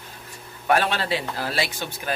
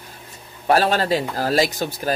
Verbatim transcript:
Paalam ka na din. Uh, like, subscribe.